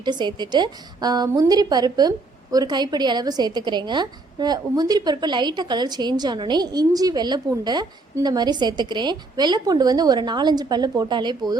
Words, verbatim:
சேர்த்துட்டு முந்திரி பருப்பு ஒரு கைப்பிடி அளவு சேர்த்துக்கிறேங்க. முந்திரி பருப்பு லைட்டாக கலர் சேஞ்ச் ஆனோடனே இஞ்சி வெள்ளைப்பூண்டை இந்த மாதிரி சேர்த்துக்கிறேன். வெள்ளைப்பூண்டு வந்து ஒரு நாலஞ்சு பல்லு போட்டாலே போதும்.